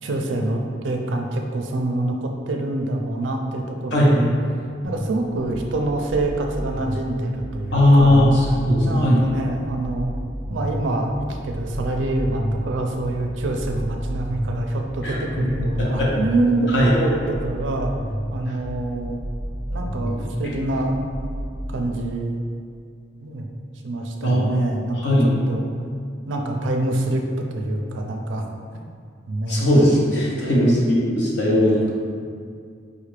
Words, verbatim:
中世の景観結構そのまま残ってるんだろうなっていうところはい。で、なんかすごく人の生活が馴染んでるというか、ああ、そうですね。なんはい。かね、あの、まあ今生きてるサラリーマンとかがそういう中世の街並みからひょっと出てくるようなはい。ところはい。とかが、あの、なんか不思議な感じしましたよあ、ね。なんかはい。ちょっと、なんかタイムスリップというか、なんかね、そうですね。タイムスリップしたような